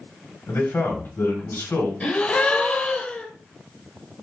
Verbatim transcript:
And they found that it was filled